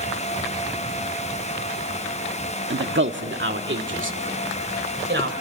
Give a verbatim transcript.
and the gulf in our ages. You know,